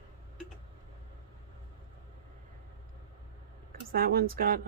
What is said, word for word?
because that one's got